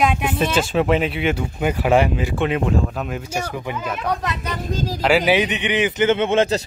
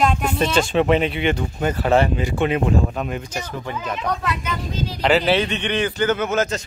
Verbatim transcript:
इससे चश्मे पहने क्योंकि धूप में खड़ा है, मेरे को नहीं बोला वरना मैं भी चश्मे पहन के आता। अरे नहीं दिख रही इसलिए तो मैं बोला चश्मे